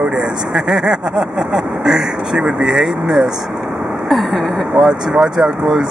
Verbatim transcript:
is. She would be hating this. Watch, watch how close.